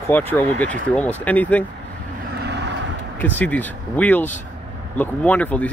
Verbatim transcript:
Quattro will get you through almost anything. You can see these wheels look wonderful. These